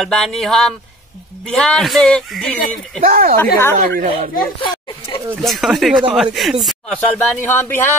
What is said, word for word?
बानी हम बिहार से दिल्ली फसल बानी हम बिहार